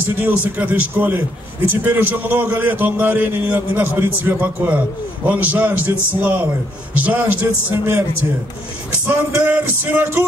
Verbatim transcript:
присоединился к этой школе, и теперь уже много лет он на арене не, не находит себе покоя. Он жаждет славы, жаждет смерти. Ксандер Сиракузов!